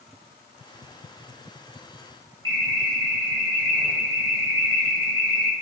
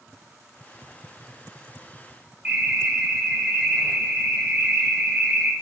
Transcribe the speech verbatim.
(no speech)